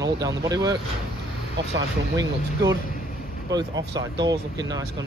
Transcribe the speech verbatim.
Hold down the bodywork. Offside front wing looks good. Both offside doors looking nice.